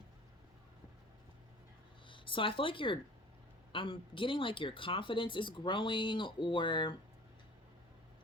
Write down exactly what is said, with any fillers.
So I feel like you're, I'm getting like your confidence is growing, or